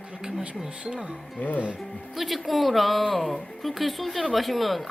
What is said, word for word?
그렇게 마시면 쓰나? 왜? 꾸지 꾸무랑 그렇게 소주를 마시면